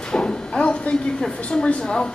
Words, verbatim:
I don't think you can, for some reason, I don't